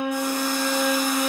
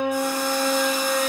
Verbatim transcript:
(no speech)